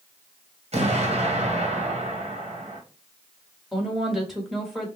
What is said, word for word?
Onawandah took no further